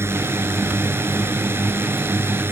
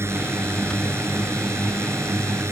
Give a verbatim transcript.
(no speech)